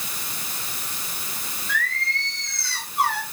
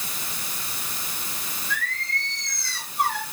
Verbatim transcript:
(no speech)